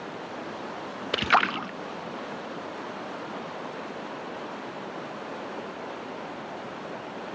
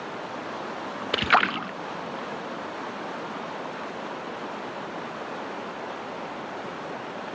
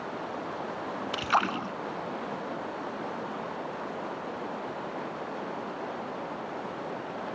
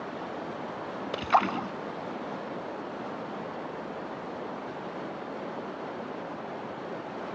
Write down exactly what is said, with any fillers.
(no speech)